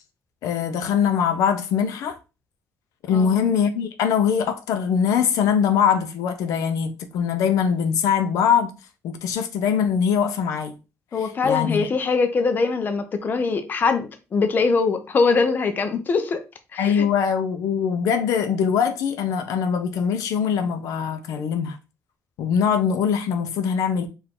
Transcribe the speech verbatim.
آآ دخلنا مع بعض في مِنحة، آه. المهم يعني أنا وهي أكتر ناس ساندنا بعض في الوقت ده، يعني ت كنا دايمًا بنساعد بعض، واكتشفت دايمًا إن هي واقفة معايا، هو فعلًا هي يعني في حاجة كده دايمًا لمّا بتكرهي حد بتلاقيه هو، هو ده اللي هيكمّل. أيوه، و وبجد دلوقتي أنا أنا ما بيكمّلش يوم إلّا أمّا باكلّمها، وبنقعد نقول إحنا المفروض هنعمل